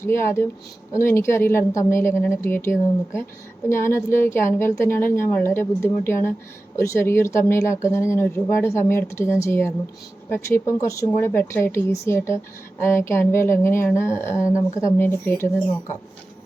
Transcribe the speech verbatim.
Actually ആദ്യം ഒന്നും എനിക്കും അറിയില്ലായിരുന്നു തംബ്നെയിൽ എങ്ങനെയാണ് ക്രിയേറ്റ് ചെയ്യുന്നതെന്നൊക്കെ. അപ്പോൾ ഞാനതിൽ ക്യാൻവയിൽ തന്നെയാണ് ഞാൻ വളരെ ബുദ്ധിമുട്ടിയാണ് ഒരു ചെറിയൊരു തംബ്നെയിലാക്കുന്നതിന് ഞാൻ ഒരുപാട് സമയം എടുത്തിട്ട് ഞാൻ ചെയ്യാമായിരുന്നു. പക്ഷേ ഇപ്പം കുറച്ചും കൂടെ ബെറ്റർ ആയിട്ട് ഈസി ആയിട്ട് ക്യാൻവയിൽ എങ്ങനെയാണ് നമുക്ക് തംബ്നെയിൽ ക്രിയേറ്റ് ചെയ്യുന്നത് നോക്കാം.